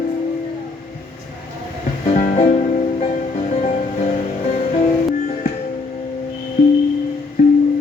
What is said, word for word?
(no speech)